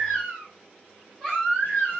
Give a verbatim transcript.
(no speech)